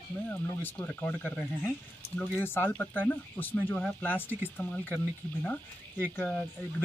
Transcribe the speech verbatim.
में हम लोग इसको रिकॉर्ड कर रहे हैं। हम लोग ये साल पत्ता है ना, उसमें जो है प्लास्टिक इस्तेमाल करने के बिना एक, एक